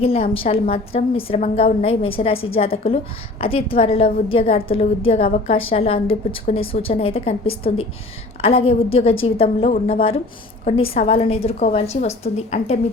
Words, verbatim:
మిగిలిన అంశాలు మాత్రం మిశ్రమంగా ఉన్నాయి. మేషరాశి జాతకులు అతి త్వరలో ఉద్యోగార్థులు ఉద్యోగ అవకాశాలు అందిపుచ్చుకునే సూచన అయితే కనిపిస్తుంది. అలాగే ఉద్యోగ జీవితంలో ఉన్నవారు కొన్ని సవాళ్ళను ఎదుర్కోవాల్సి వస్తుంది. అంటే మీ